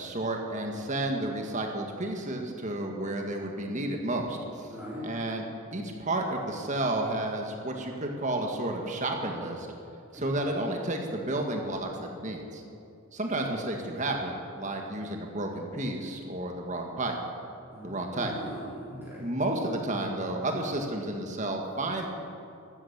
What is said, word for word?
sort and send the recycled pieces to where they would be needed most. Right. And each part of the cell has what you could call a sort of shopping list, so that it only takes the building blocks that it needs. Sometimes mistakes do happen, like using a broken piece or the wrong pipe, the wrong type. Okay. Most of the time, though, other systems in the cell find